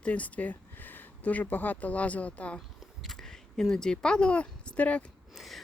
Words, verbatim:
В дитинстві дуже багато лазила та іноді і падала з дерев.